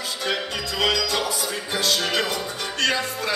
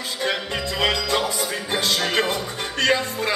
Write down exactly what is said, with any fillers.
И твой толстый кошелек я